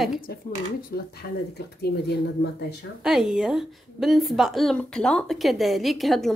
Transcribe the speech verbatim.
المهم تبلا الطحانه ديك القديمه ديالنا د المطيشه. اييه بالنسبه للمقله كذلك هاد